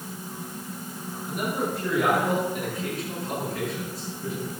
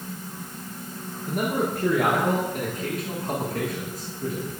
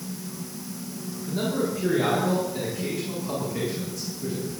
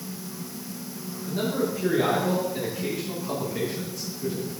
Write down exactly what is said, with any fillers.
The number of periodical and occasional publications, which